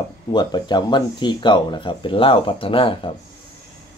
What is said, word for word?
งวดประจำวันที่เก้านะครับเป็นเล่าพัฒนาครับ